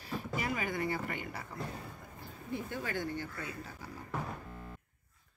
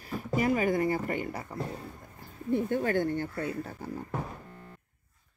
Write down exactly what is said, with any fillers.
ഞാൻ വഴുതനങ്ങ ഫ്രൈ ഉണ്ടാക്കാൻ പോകുന്നത്. ഇനി ഇത് വഴുതനങ്ങ ഫ്രൈ ഉണ്ടാക്കാൻ നോക്കാം.